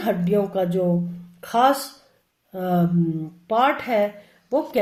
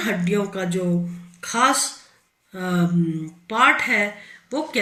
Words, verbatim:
हड्डियों का जो खास पार्ट है वो क्या